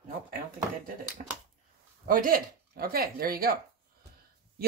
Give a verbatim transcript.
Nope, I don't think that did it. Oh, it did. Okay, there you go.